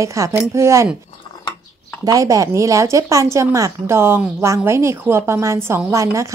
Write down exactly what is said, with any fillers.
ค่ะเพื่อนๆได้แบบนี้แล้วเจ๊ปันจะหมักดองวางไว้ในครัวประมาณสองวันนะคะ